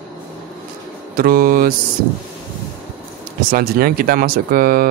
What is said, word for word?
Terus selanjutnya kita masuk ke